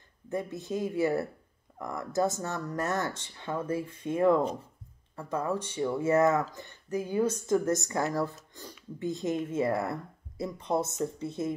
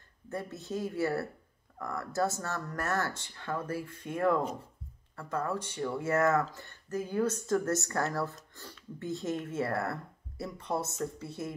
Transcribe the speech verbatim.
their behavior uh, does not match how they feel about you. Yeah, they're used to this kind of behavior, impulsive behavior.